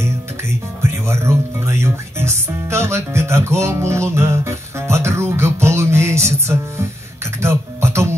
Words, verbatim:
ниткой приворотною, и стала пятаком луна, подруга полумесяца, когда потом